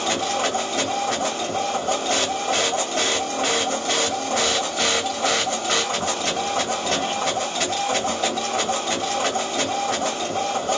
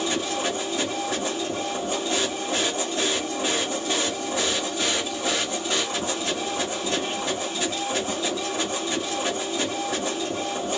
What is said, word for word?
(no speech)